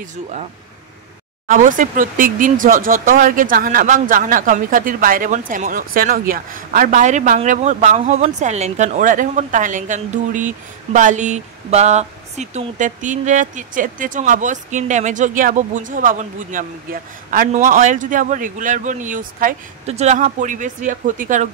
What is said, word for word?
Hizua. Abo se protek din joto hor ke jahana bang jahana kami khatir baire bon seno gya ar baire bangre bang hobon senlen kan ora re hobon tahlen kan dhuri bali ba situng te tin re te chong abo skin damage ho gya abo bunjho babon bujnyam gya ar noa oil jodi abo regular bon use khai to jaha poribesh riya khoti karok